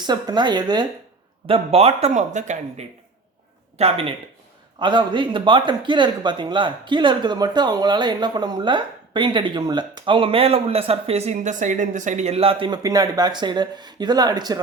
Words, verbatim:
எக்ஸப்ட்னா எது? The bottom of the candidate cabinet. அதாவது இந்த பாட்டம் கீழே இருக்குது பார்த்தீங்களா, கீழே இருக்கிறது மட்டும் அவங்களால என்ன பண்ண முடியல, பெயிண்ட் அடிக்க முடியல. அவங்க மேலே உள்ள சர்ஃபேஸ் இந்த சைடு இந்த சைடு எல்லாத்தையுமே பின்னாடி பேக் சைடு இதெல்லாம் அடிச்சிடறாங்க.